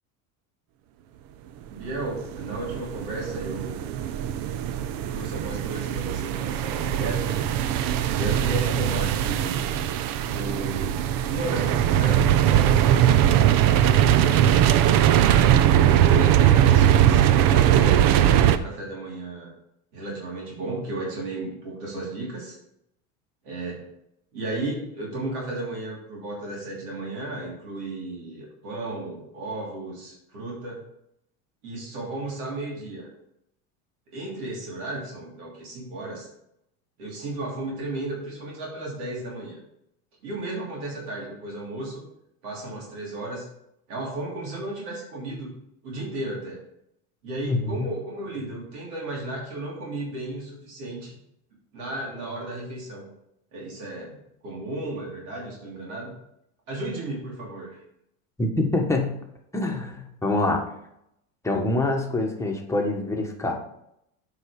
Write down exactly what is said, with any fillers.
Biel, na última conversa eu trouxe algumas coisas para você e eu queria falar do café da manhã relativamente bom, que eu adicionei um pouco das suas dicas. É, e aí eu tomo café da manhã por volta das sete da manhã, inclui pão, ovos, fruta, e só vou almoçar meio-dia. Entre esse horário, que são, dá o quê? Cinco horas, eu sinto uma fome tremenda, principalmente lá pelas dez da manhã. E o mesmo acontece à tarde, depois do almoço, passam umas três horas, é uma fome como se eu não tivesse comido o dia inteiro até. E aí, Uhum. como, como eu lido? Eu tendo a imaginar que eu não comi bem o suficiente na, na hora da refeição. É, isso é comum? É verdade? Eu estou enganado? Ajude-me, por favor. Vamos lá. Tem algumas coisas que a gente pode verificar.